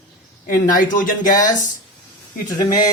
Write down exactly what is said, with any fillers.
in nitrogen gas, it remains